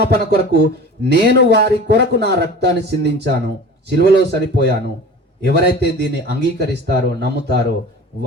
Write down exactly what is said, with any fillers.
క్షమాపణ కొరకు నేను వారి కొరకు నా రక్తాన్ని సిందించాను, సిలువలో చనిపోయాను. ఎవరైతే దీన్ని అంగీకరిస్తారో నమ్ముతారో